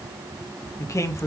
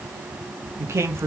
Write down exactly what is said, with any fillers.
You came for